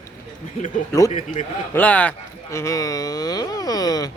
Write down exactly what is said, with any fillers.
ไม่รู้รุดเวลาอือหือ